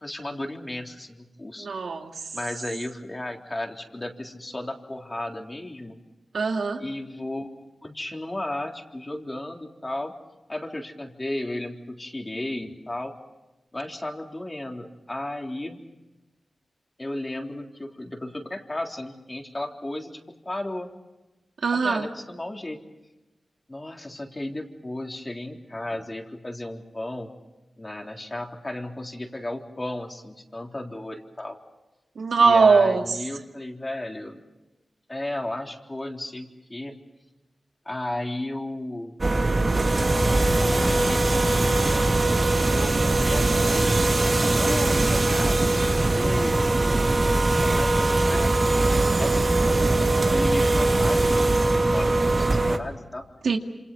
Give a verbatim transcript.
eu senti uma dor imensa, assim, no pulso. Mas aí eu Nossa. falei, ai, cara, tipo, deve ter sido só da porrada mesmo. Aham. E vou continuar, tipo, jogando e tal. Aí bateu o escanteio, eu lembro que eu tirei e tal. Mas estava doendo. Aí eu lembro que eu fui, depois eu fui pra casa, sangue quente, aquela coisa, tipo, parou. Aí eu falei, ah, deve Aham. ser tomar um jeito. Nossa, só que aí depois cheguei em casa e eu fui fazer um pão na, na chapa, cara, eu não conseguia pegar o pão, assim, de tanta dor e tal. E aí eu Nossa. falei, velho, é, lascou, não sei o quê. Aí eu eu comecei a sair, tipo, não era na minha casa, era na rua, mas assim, cara, essa sensação de que eu tô indo meio pra baixo, assim, porque eu moro com pessoas separadas e tal. Sim.